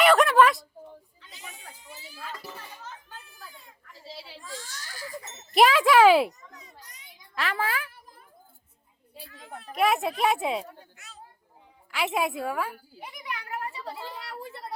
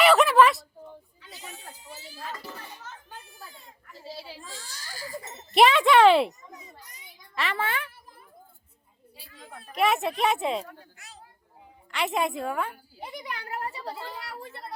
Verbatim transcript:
ওখানে বস। কে আছে? আমা কে আছে? কে আছে? আইসে আইসে বাবা।